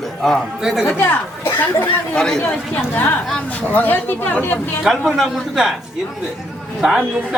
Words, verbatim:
கல்பனை நான் கொடுத்துட்டேன் இருக்குது சாமி